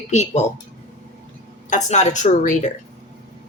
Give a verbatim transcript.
people. That's not a true reader.